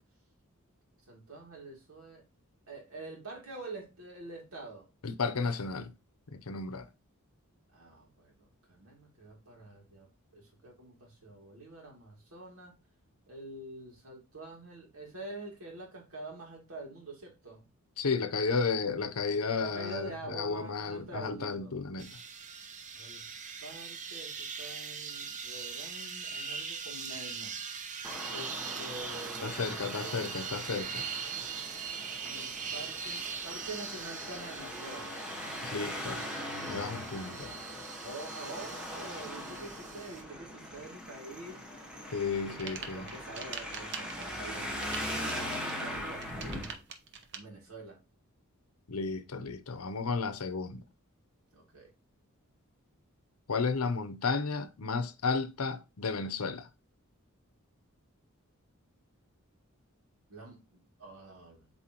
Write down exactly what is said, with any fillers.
Santo Ángel del Sur. ¿El parque o el, est el estado? El Parque Nacional, hay que nombrar. Ah, bueno, Canaima queda para allá. Eso queda como Paseo Bolívar, Amazonas. El Santo Ángel, ese es el que es la cascada más alta del mundo, ¿cierto? Sí, la caída de la caída, la caída de agua, de agua más, alta, más alta del planeta. El parque está en en algo con Naima. Está cerca, está cerca, está cerca. El Parque, Parque Nacional Canaima. Sí, está. Me da un punto. Sí, sí, sí. Venezuela. Listo, listo. Vamos con la segunda. Okay. ¿Cuál es la montaña más alta de Venezuela? La, uh,